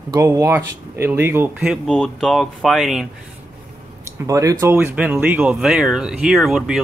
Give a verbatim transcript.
go watch illegal pit bull dog fighting, but it's always been legal there. Here it would be